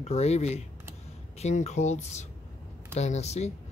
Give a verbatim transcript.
Gravy, King Cold's Dynasty.